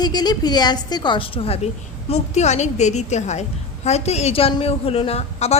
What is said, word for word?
গেলে ফিরে আসতে কষ্ট হবে, মুক্তি অনেক দেরিতে হয়, হয়তো এ জন্মেও হলো না, আবার